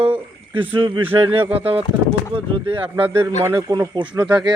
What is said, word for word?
কিছু বিষয় নিয়ে কথাবার্তা বলবো। যদি আপনাদের মনে কোনো প্রশ্ন থাকে